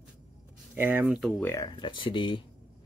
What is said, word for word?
M to where? Let's see the